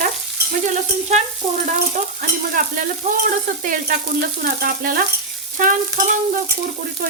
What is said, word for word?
म्हणजे लसूण छान कोरडा होतो आणि मग आपल्याला थोडंसं तेल टाकून लसूण आता आपल्याला छान खमंग कुरकुरीत